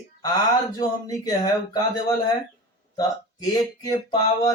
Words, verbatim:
are जो हमनी के है वो का देवल है तो एक के पावर